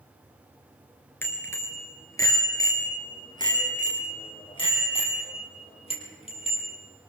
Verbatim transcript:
(no speech)